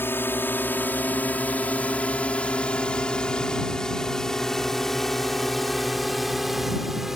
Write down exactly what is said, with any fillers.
(no speech)